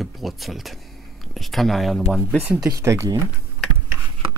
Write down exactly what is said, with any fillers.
gebrutzelt. Ich kann da ja noch mal ein bisschen dichter gehen.